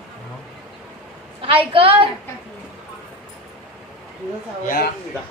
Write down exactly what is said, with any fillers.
हाय कर.